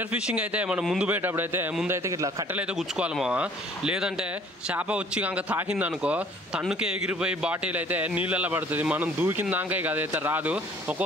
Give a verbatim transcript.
Fishing అయితే మనం ముందు పోయేటప్పుడు అయితే ముందు అయితే ఇట్లా కట్టెలు అయితే గుచ్చుకోవాలి మా, లేదంటే చేప వచ్చి కనుక తాకింది అనుకో తన్నుకే ఎగిరిపోయి బాటిల్ అయితే నీళ్ళల్లో పడుతుంది. మనం దూకిన దాకా ఇక అదైతే రాదు. ఒక్కో